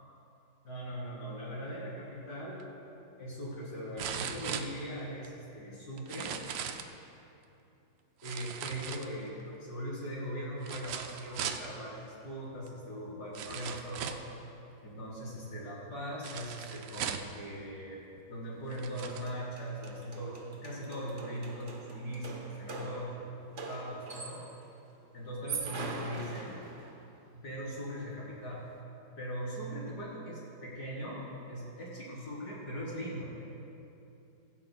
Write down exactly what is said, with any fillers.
No, no, no, no. La verdadera capital es Sucre, o sea, la verdadera capital griega es este, Sucre, eh, que de hecho eh, lo que se volvió sede de gobierno fue la base geográfica para disputas este, urbanistas, ¿no? Entonces, este, La Paz es este, como que donde ocurren todas las marchas, las- todo- casi todos los movimientos civilistas, senadores, diputados, ¿no? Entonces, es como que dicen, pero Sucre es la capital. Pero Sucre, te cuento que es pequeño, es, es chico Sucre, pero es lindo.